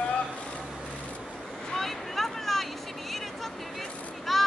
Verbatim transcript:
저희 블라블라 이십이 일을 첫 데뷔했습니다.